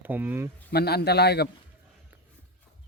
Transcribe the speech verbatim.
ผมมันอันตรายกับ